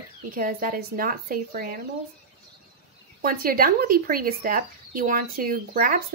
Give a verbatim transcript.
because that is not safe for animals. Once you're done with the previous step, you want to grab some